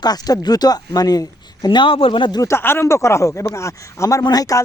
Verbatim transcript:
কাজটা দ্রুত মানে নেওয়া বলবো না, দ্রুত আরম্ভ করা হোক এবং আমার মনে হয় কাজ